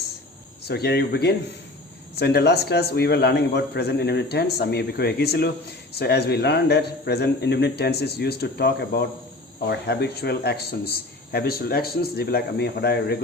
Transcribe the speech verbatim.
So here you begin. So in the last class we were learning about present indefinite tense. So as we learned that present indefinite tense is used to talk about our habitual actions. Habitual actions, they be like regular